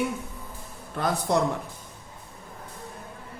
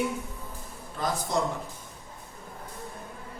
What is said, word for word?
transformer.